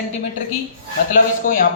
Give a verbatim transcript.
centimetre की, मतलब इसको यहाँ